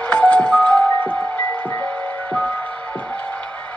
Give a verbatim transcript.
(no speech)